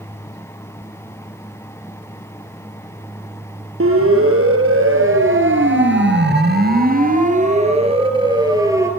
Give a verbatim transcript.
(no speech)